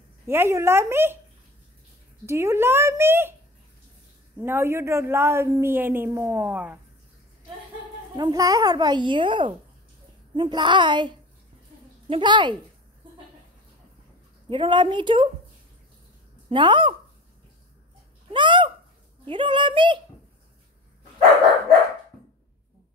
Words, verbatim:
Yeah, you love me? Do you love me? No, you don't love me anymore. น้องพลาย how about you? น้องพลาย น้องพลาย You don't love me too? No? No? You don't love me?